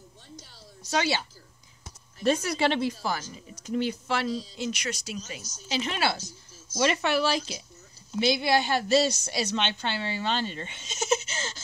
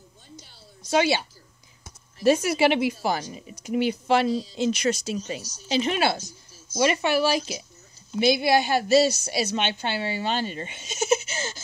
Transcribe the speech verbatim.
So yeah, this is going to be fun. It's going to be a fun, interesting thing. And who knows? What if I like it? Maybe I have this as my primary monitor.